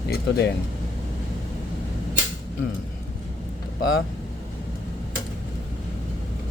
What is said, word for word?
Dito din. Hmm. Ito pa.